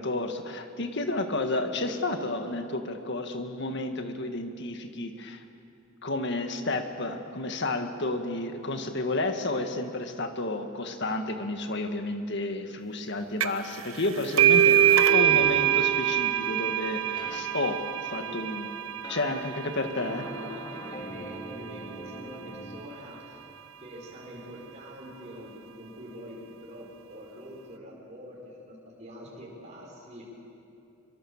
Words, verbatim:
percorso. Ti chiedo una cosa, c'è stato nel tuo percorso un momento che tu identifichi come step, come salto di consapevolezza, o è sempre stato costante con i suoi ovviamente flussi alti e bassi? Perché io personalmente ho un momento specifico dove ho fatto un... C'è anche per te?